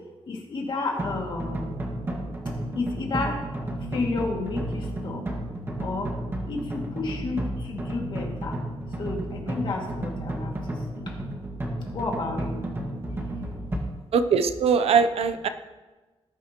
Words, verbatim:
is either um, is either failure will make you stop or it will push you to do better. So I think that's what I have to say. What about you? Okay, so I, I, I